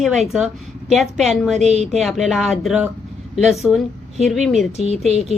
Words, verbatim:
ठेवायचं. त्याच पॅनमध्ये इथे आपल्याला अद्रक, लसूण, हिरवी मिरची इथे एक